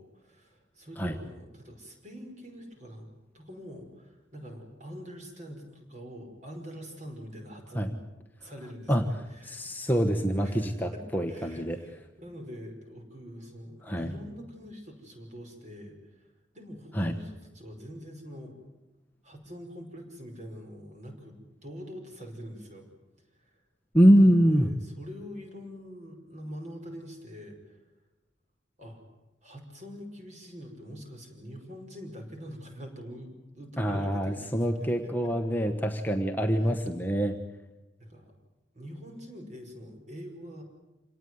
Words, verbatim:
それではい。あの、例えばスペイン系の人かなとかも、なんかあの、understand とかを understand みたいな発はい。音されるんですよね。あ、そうですね。巻き舌っぽい感じで。なので、僕、その、はい。いろんな国の人と仕事をして、でも他のはい。人たちは全然その、発音コンプレックスみたいなのなく、堂々とされてるんですよ。うーなので、ん。それをいろんな目の当たりにして、あ、発音に厳しいのってもしかして日本人だけなのかなと思う時が出てああ、くるんですよね。その傾向はね、確かにありますね。なんか、日本人でその英語が